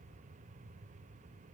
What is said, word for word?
(no speech)